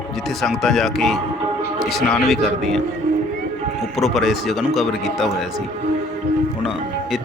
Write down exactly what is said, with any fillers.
ਜਿੱਥੇ ਸੰਗਤਾਂ ਜਾ ਕੇ ਇਸ਼ਨਾਨ ਵੀ ਕਰਦੀਆਂ। ਉੱਪਰੋਂ ਪਰ ਇਸ ਜਗ੍ਹਾ ਨੂੰ ਕਵਰ ਕੀਤਾ ਹੋਇਆ ਸੀ। ਹੁਣ